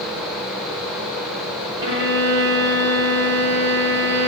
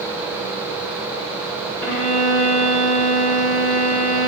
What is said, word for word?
(no speech)